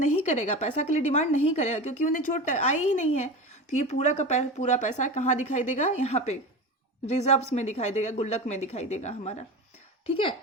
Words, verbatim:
नहीं करेगा, पैसा के लिए डिमांड नहीं करेगा, क्योंकि उन्हें चोट आई ही नहीं है। तो ये पूरा का पै, पूरा पैसा कहाँ दिखाई देगा, यहाँ पे रिजर्व्स में दिखाई देगा, गुल्लक में दिखाई देगा हमारा, ठीक है।